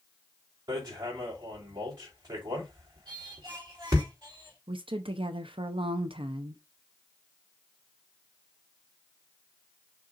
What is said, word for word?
Sledgehammer on mulch, take one. We stood together for a long time.